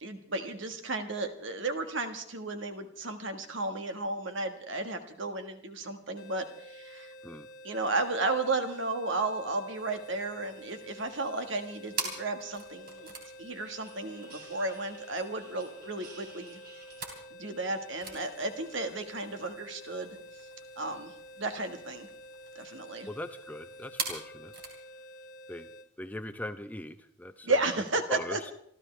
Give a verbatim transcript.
You but you just kinda there were times too when they would sometimes call me at home and I'd I'd have to go in and do something, but, Mm. you know, I would I would let 'em know I'll I'll be right there, and if if I felt like I needed to grab something to eat or something before I went, I would real really quickly do that, and I I think that they kind of understood, um, that kind of thing, definitely. Well, that's good. That's fortunate. They they give you time to eat. That's, uh, Yeah. that's a bonus.